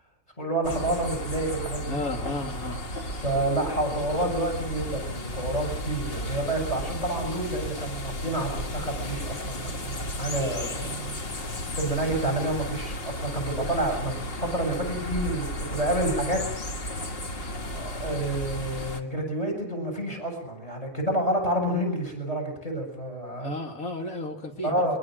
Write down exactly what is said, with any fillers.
واللي هو انا حضرتها من بدايه اه اه اه فلا حوارات دلوقتي حوارات كتير هي بقت عشان طبعا دول اللي كانوا واخدين على المنتخب مفيش اصلا حاجه في البنايه التعليميه مفيش اصلا كان بيبقى طالع الفتره اللي فاتت دي بقابل حاجات جراديويتد ومفيش اصلا يعني الكتابه غلط عربي وانجلش لدرجه كده ف اه اه لا هو كان في اه